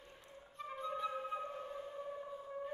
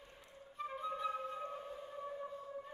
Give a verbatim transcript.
(no speech)